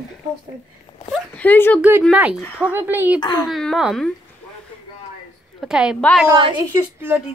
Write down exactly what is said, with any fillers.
Who's your good mate? Probably your mum. Okay, bye guys. Oh, it's just bloody